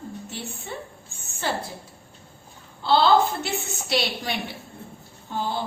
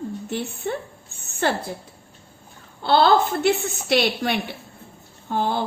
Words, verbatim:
this subject. Of this statement, of